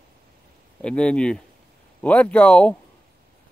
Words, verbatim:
and then you let go